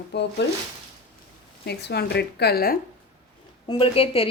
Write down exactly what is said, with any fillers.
purple, next one red color. உங்களுக்கே தெரியும்